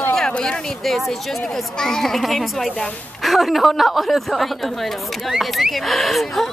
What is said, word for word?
Yeah, but you don't need this. It's just because it came like that. Oh no, not one of those. I know, I know. No, I guess it came like this.